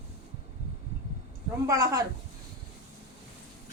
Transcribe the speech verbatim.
ரொம்ப அழகா இருக்கும்.